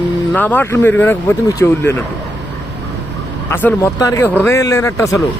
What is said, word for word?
నా మాటలు మీరు వినకపోతే మీకు చెవులు లేనట్టు, అసలు మొత్తానికి హృదయం లేనట్టు. అసలు